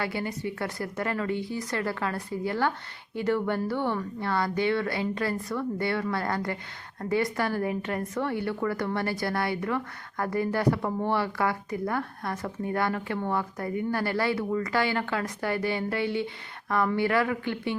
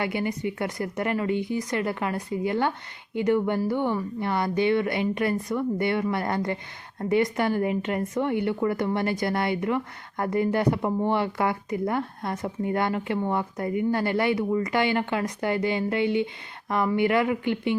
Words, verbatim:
ಹಾಗೇನೆ ಸ್ವೀಕರಿಸಿರ್ತಾರೆ ನೋಡಿ. ಈ ಸೈಡ್ ಕಾಣಿಸ್ತಿದೆಯಲ್ಲ ಇದು ಬಂದು ದೇವ್ರ ಎಂಟ್ರೆನ್ಸು, ದೇವ್ರ ಮನೆ ಅಂದರೆ ದೇವಸ್ಥಾನದ ಎಂಟ್ರೆನ್ಸು. ಇಲ್ಲೂ ಕೂಡ ತುಂಬಾ ಜನ ಇದ್ದರು, ಅದರಿಂದ ಸ್ವಲ್ಪ ಮೂವ್ ಆಗೋಕ್ಕಾಗ್ತಿಲ್ಲ, ಸ್ವಲ್ಪ ನಿಧಾನಕ್ಕೆ ಮೂವ್ ಆಗ್ತಾ ಇದ್ದೀನಿ ನಾನೆಲ್ಲ. ಇದು ಉಲ್ಟಾ ಏನೋ ಕಾಣಿಸ್ತಾ ಇದೆ ಅಂದರೆ ಇಲ್ಲಿ ಮಿರರ್ ಕ್ಲಿಪ್ಪಿಂಗ್